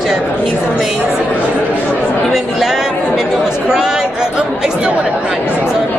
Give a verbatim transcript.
Jeff, he's amazing. He made me laugh. He made me almost cry. I, I'm, I still want to cry because I'm so